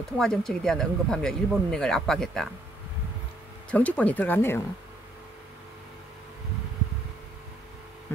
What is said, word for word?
통화정책에 대한 언급하며 일본은행을 압박했다. 정치권이 들어갔네요.